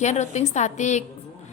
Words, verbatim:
Kian routing static